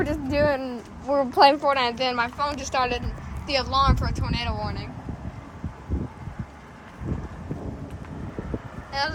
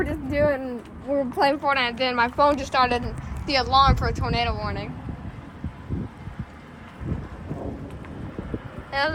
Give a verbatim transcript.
We're just doing, we were playing Fortnite, then my phone just started the alarm for a tornado warning.